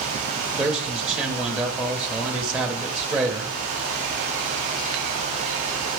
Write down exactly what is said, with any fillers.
Thurston's chin went up also, and he sounded a bit straighter.